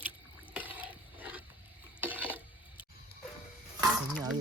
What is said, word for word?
આવી